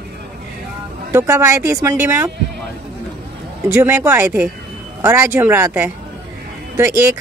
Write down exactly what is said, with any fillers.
तो कब आए थे इस मंडी में आप? जुमे को आए थे और आज जुमेरात है, तो एक